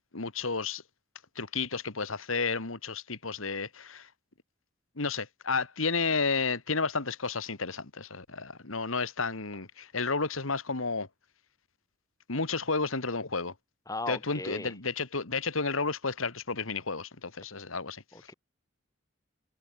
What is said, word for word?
muchos truquitos que puedes hacer, muchos tipos de... No sé, ah, tiene, tiene bastantes cosas interesantes. Uh, no, no es tan... El Roblox es más como muchos juegos dentro de un juego. Ah, okay. tú, de, de, hecho, tú, de hecho, tú en el Roblox puedes crear tus propios minijuegos, entonces es algo así. Okay.